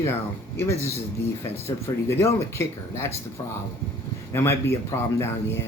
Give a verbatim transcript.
you know, even just his defense, they're pretty good. They don't have a kicker. That's the problem. That might be a problem down the end.